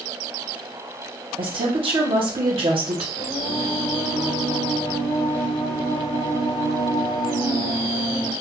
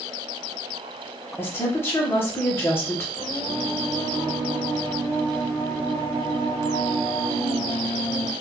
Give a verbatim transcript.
as temperature must be adjusted.